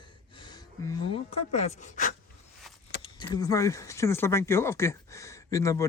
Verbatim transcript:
Ну, капець. Тільки не знаю, чи не слабенькі головки від наборів.